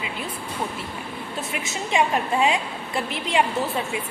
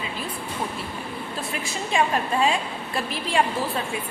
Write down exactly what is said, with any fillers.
Produce होती है। तो फ्रिक्शन क्या करता है, कभी भी आप दो सरफेस